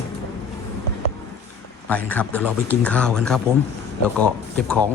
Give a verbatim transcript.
ไปครับเดี๋ยวเราไปกินข้าวกันครับผมแล้วก็เก็บของ